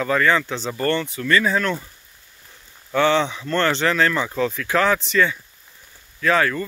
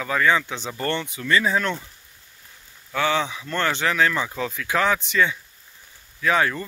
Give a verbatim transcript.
Varijanta za bolnicu u Minhenu. A, moja žena ima kvalifikacije, ja ju